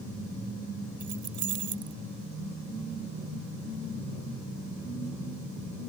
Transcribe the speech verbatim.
(no speech)